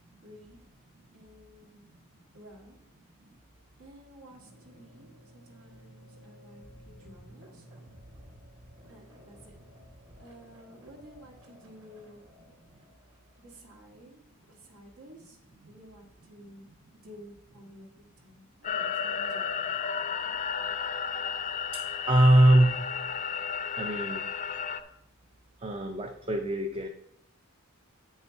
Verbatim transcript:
read and run. And watch T V. Sometimes I like K-dramas. And that's it. Uh, what do you like to do beside beside this? What do you like to do on your free time? Um, I mean, um, like play video game.